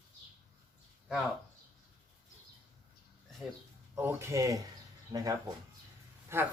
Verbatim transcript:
เก้าสิบโอเคนะครับผมถ้า